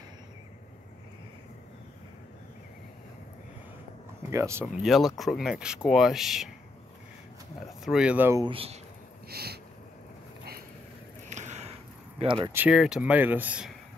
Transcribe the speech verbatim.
I got some yellow crookneck squash. Got three of those. Got our cherry tomatoes.